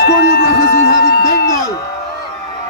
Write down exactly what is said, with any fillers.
choreographers we have in Bengal.